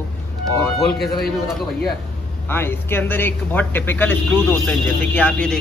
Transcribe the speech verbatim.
और खोल के जरा ये भी बता दो भैया। हाँ, इसके अंदर एक बहुत टिपिकल स्क्रूज होते हैं, जैसे कि आप ये